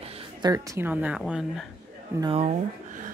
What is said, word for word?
thirteen on that one. No.